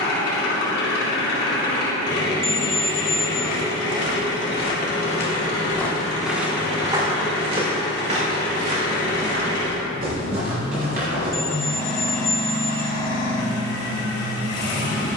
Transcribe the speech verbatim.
(no speech)